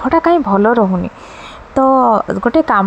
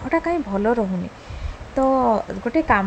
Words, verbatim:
देहटा कहीं भल रहुनी तो गोटे काम